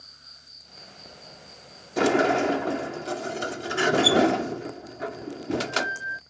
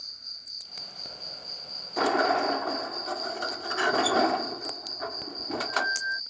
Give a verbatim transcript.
(no speech)